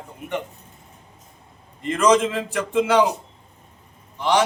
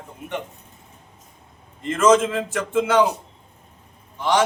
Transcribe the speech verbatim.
ఉండదు. ఈరోజు మేము చెప్తున్నాము,